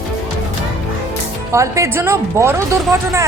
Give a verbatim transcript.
অল্পের জন্য বড় দুর্ঘটনা